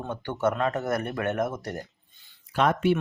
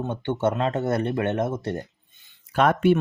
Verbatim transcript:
ಮತ್ತು ಕರ್ನಾಟಕದಲ್ಲಿ ಬೆಳೆಯಲಾಗುತ್ತದೆ. ಕಾಫಿ